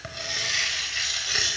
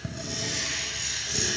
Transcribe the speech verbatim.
(no speech)